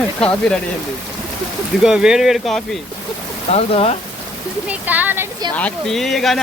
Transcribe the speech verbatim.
Coffee ready అయింది. ఇదిగో వేడి వేడి కాఫీ తాగుతావా? నాకు తీయగానే